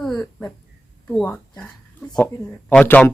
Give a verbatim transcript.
คือแบบปลวกจ้ะอ๋อจอม